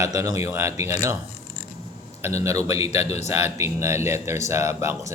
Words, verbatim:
Tatanong yung ating ano, ano na ro balita doon sa ating uh, letter sa Bangko